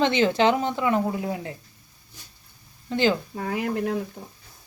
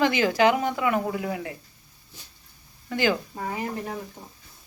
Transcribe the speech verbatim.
മതിയോ? ചാറ് മാത്രമാണോ കൂടുതൽ വേണ്ടേ? മതിയോ? മാങ്ങ പിന്നെ നിർത്തണം.